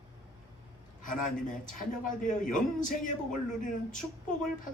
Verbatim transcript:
하나님의 자녀가 되어 영생의 복을 누리는 축복을 받아